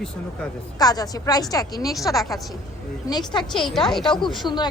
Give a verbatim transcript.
পিছনে কাজ আছে কাজ আছে প্রাইসটা কি নেক্সটটা দেখাচ্ছি নেক্সট থাকছে এইটা এটাও খুব সুন্দর